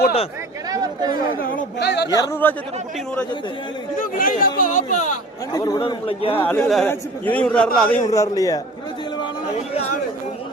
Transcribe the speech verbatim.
இருநூறு ரூபாய் சேர்த்து குட்டி நூறு ரூபாய் சேர்த்து அவர் விடணும் இல்லைங்க. அழுகுறாரு, இதையும் விடுறாருல அதையும் விடுறாரு இல்லையா.